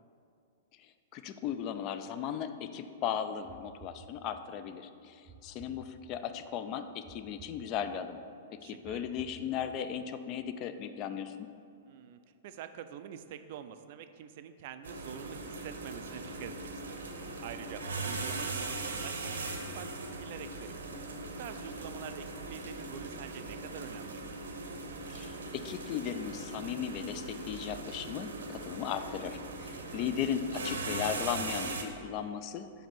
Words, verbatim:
Küçük uygulamalar zamanla ekip bağlılığı motivasyonu artırabilir. Senin bu fikre açık olman ekibin için güzel bir adım. Peki böyle değişimlerde en çok neye dikkat etmeyi planlıyorsun? Hımm. Mesela katılımın istekli olmasına ve kimsenin kendini zorunda hissetmemesine dikkat etmek isterim. Ayrıca uygulamanın sonunda küçük farklı fikirler eklerim. Bu tarz uygulamalarda ekip liderinin rolü sence ne kadar önemli? Ekip liderinin samimi ve destekleyici yaklaşımı katılımı artırır. Liderin açık ve yargılanmayan bir dil kullanması